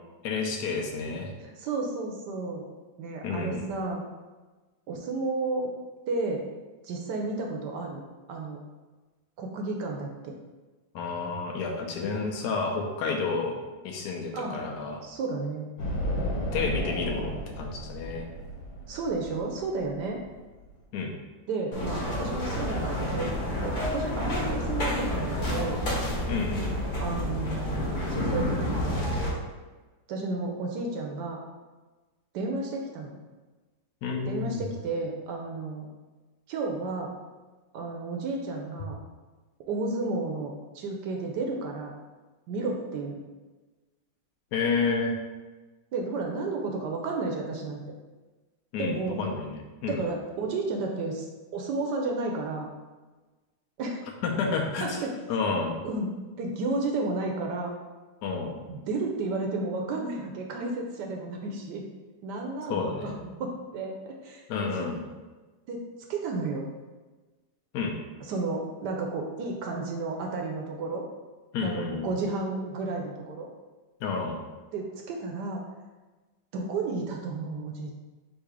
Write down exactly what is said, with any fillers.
エヌエイチケー ですね。そうそうそう。ね、あれうん。さ、お相撲って実際見たことある？あの、国技館だっけ？ああ、いや、自分さ、北海道に住んでたかあ、ら、そうだね。テレビで見るものって感じだね。そうでしょ？そうだよね。うん。で、まあ私もそうなんだけど、私あんまりお相撲見ないんだけど、うんうん。あのー小さい時に私のおじいちゃんが電話してきたの。う電話してきん。て、あの、今日は、あの、おじいちゃんが大相撲の中継で出るから見ろっていうの。ええで、ほら、何のことかわかんないじゃん、私なんて。ー、うん、わでも、かんないね。うん。だから、おじいちゃんだってすお相撲さんじゃないから、で、うん、うん。で、行事でもないから、うん。出るって言われてもわかんないわけ。解説者でもないし。なんなのとそうだね。思って。うんうそう。ん。で、つけたのよ。うん。その、なんかこう、いい感じのあたりのところ。うんなんかこう、うん。ごじはんぐらいのところ。ああ。で、つけたら、どこにいたと思うおじい